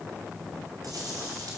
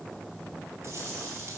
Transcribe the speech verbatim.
(no speech)